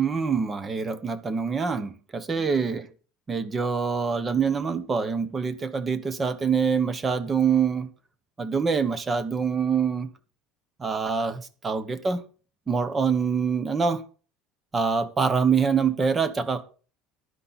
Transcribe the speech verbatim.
Hmm, mahirap na tanong 'yan. Kasi medyo alam niyo naman po yung pulitika dito sa'tin, eh, masyadong madumi, masyadong, ah, tawag dito, more on ano, ah, paramihan ng pera tsaka